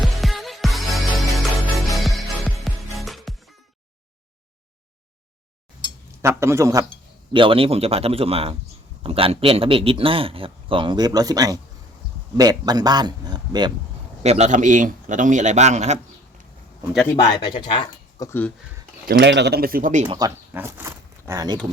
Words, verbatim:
ครับท่านผู้ชมครับเดี๋ยววันนี้ผมจะพาท่านผู้ชมมาทำการเปลี่ยนพระเบรกดิสหน้านะครับของเวฟร้อยสิบไอแบบบ้านๆนะครับแบบแบบเราทำเองเราต้องมีอะไรบ้างนะครับผมจะอธิบายไปช้าๆก็คืออย่างแรกเราก็ต้องไปซื้อพระเบรกมาก่อนนะครับอ่านี่ผม